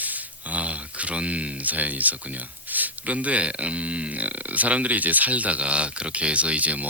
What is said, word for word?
아 그런 사연이 있었군요. 그런데 음 사람들이 이제 살다가 그렇게 해서 이제 뭐